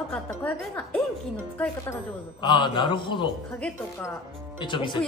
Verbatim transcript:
分かった、小籔さん遠近の使い方が上手。ああ、なるほど。影とかえちょ見せて。